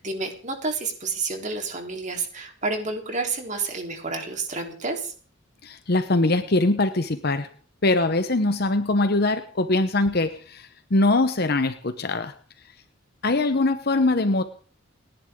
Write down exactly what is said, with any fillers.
Dime, ¿notas disposición de las familias para involucrarse más en mejorar los trámites? Las familias quieren participar, pero a veces no saben cómo ayudar o piensan que no serán escuchadas. ¿Hay alguna forma de mo-